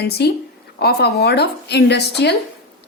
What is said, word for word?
of award of industrial